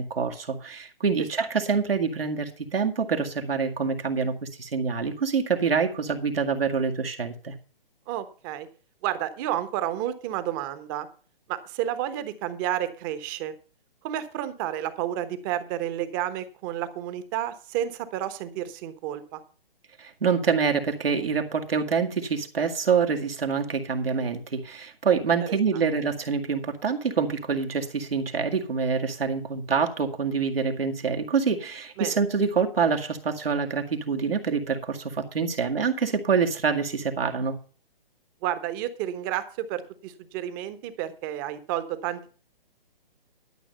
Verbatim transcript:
in corso. Quindi cerca sempre di prenderti tempo per osservare come cambiano questi segnali, così capirai cosa guida davvero le tue scelte. Okay. Guarda, io ho ancora un'ultima domanda, ma se la voglia di cambiare cresce, come affrontare la paura di perdere il legame con la comunità senza però sentirsi in colpa? Non temere perché i rapporti autentici spesso resistono anche ai cambiamenti. Poi mantieni le Interessante. relazioni più importanti con piccoli gesti sinceri, come restare in contatto o condividere pensieri. Così il Bene. senso di colpa lascia spazio alla gratitudine per il percorso fatto insieme, anche se poi le strade si separano. Guarda, io ti ringrazio per tutti i suggerimenti perché hai tolto tanti